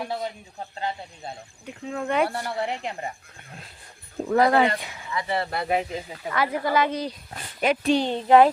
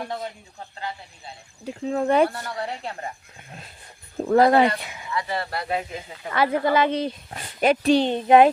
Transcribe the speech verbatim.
देख्नु गाइस लगाइ आज बागाइस आजको लागि यति गाइस